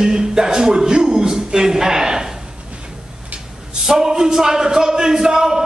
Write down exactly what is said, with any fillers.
that you would use in half. Some of you trying to cut things down,